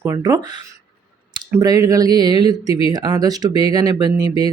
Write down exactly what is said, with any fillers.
ಒಪ್ಕೊಂಡ್ರು. ಬ್ರೈಡ್ಗಳಿಗೆ ಹೇಳಿರ್ತೀವಿ ಆದಷ್ಟು ಬೇಗನೆ ಬನ್ನಿ ಬೇಗ